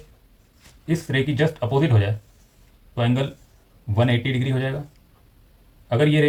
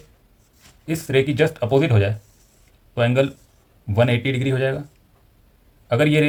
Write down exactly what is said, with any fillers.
इस रे की जस्ट अपोजिट हो जाए तो एंगल एक सौ अस्सी डिग्री हो जाएगा। अगर ये रे